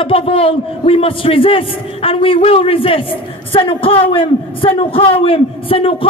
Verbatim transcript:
Above all, we must resist, and we will resist. سنقاوم سنقاوم سنقاوم